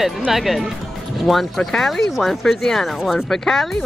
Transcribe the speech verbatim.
Good, not good. One for Kylie, one for Deanna. One for Kylie.